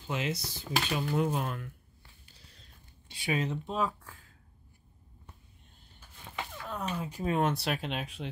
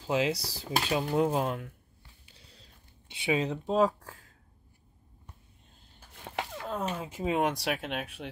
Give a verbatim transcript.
place, we shall move on. Show you the book. Oh, give me one second, actually.